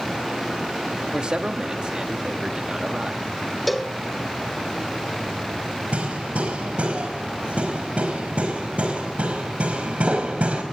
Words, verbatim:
For several minutes, Sandy Draper did not arrive.